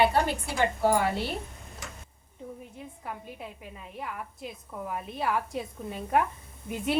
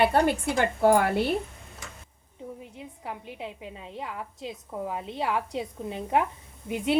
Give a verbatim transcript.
ఇక మిక్సీ పట్టుకోవాలి. Two whistles complete అయిపోయినాయి. ఆఫ్ చేసుకోవాలి. ఆఫ్ చేసుకున్నాక విజిల్